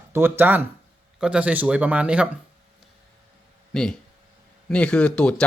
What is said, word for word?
ตูดจานก็จะสวยๆประมาณนี้ครับนี่นี่คือตูด